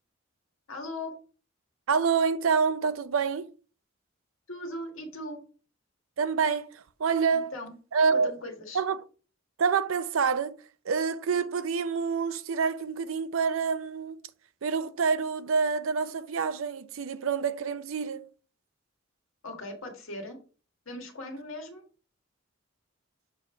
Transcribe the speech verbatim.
Alô, Alô, então, está tudo bem? tudo e tu? Também. Olha, Então, conta-me coisas. estava a pensar eh, que podíamos tirar aqui um bocadinho para hum, ver o roteiro da, da nossa viagem e decidir para onde é que queremos ir. Ok, pode ser. Vemos quando mesmo?